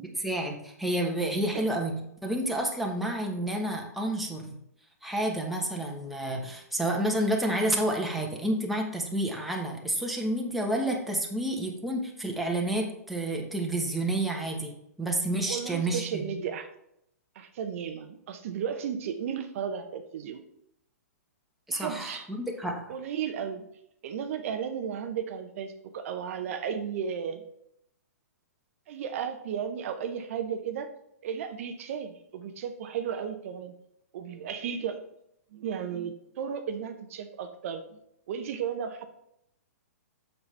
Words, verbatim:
بتساعد، هي ب هي حلوة أوي. طب أنتِ أصلًا مع إن أنا أنشر حاجة مثلًا آه، سواء مثلًا دلوقتي أنا عايزة أسوّق لحاجة، أنتِ مع التسويق على السوشيال ميديا والّا التسويق يكون في الإعلانات آه، تلفزيونية عادي، بس مش والله مش السوشيال ميديا أحسن، أحسن ياما. أصل دلوقتي أنتِ مين بيتفرج على التلفزيون؟ محدش، صح، عندِك حق. قليل قوي. انما الاعلان اللي عندك على الفيسبوك او على اي اي اب يعني او اي حاجه كده، إيه، لا بيتشاف وبيتشاف وحلو قوي كمان. وبيبقى فيه ك- يعني طرق انها تتشاف اكتر. وانت كمان لو حابه